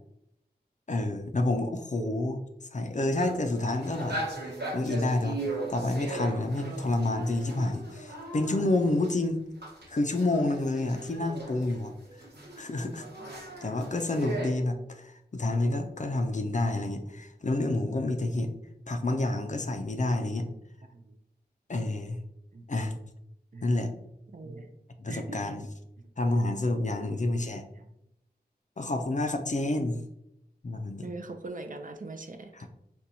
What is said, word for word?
เออแล้วผมโอ้โหใส่เออใช่แต่สุดท้ายมันก็แบบ That's มันกิน refactors ได้แต่ว่า here ต่อไปไม่ทันเลยไม่ทรมานจริงชิบหายเป็นชั่วโมงผมพูดจริงคือชั่วโมงนึงเลยอ่ะที่นั่งปรุงอยู่อะแต่ว่าก็สนุกดีแบบสุดท้ายนี้ก็ก็ทำกินได้อะไรเงี้ยแล้วเนื้อหมูก็มีแต่เห็ดผักบางอย่างก็ใส่ไม่ได้อะไรเงี้ยเอออ่ะนั่นแหละประสบการณ์ทำอาหารสนุกอย่างหนึ่งที่มาแชร์ก็ขอบคุณมากครับเจนประมาณนี้เออขอบคุณเหมือนกันนะที่มาแชร์ครับ